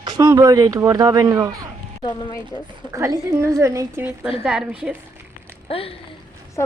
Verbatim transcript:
Kısmı böyleydi bu arada, haberiniz olsun. Dondurma yiyeceğiz. Kalitenin üzerine tweetleri dermişiz.